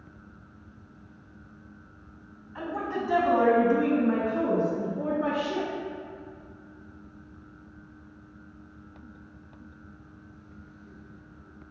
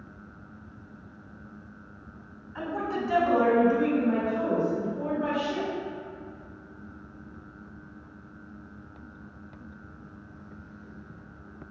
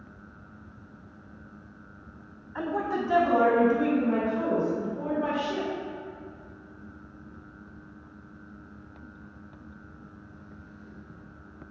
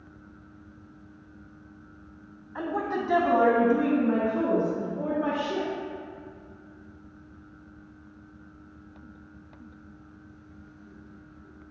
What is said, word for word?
And what the devil are you doing in my clothes and aboard my ship?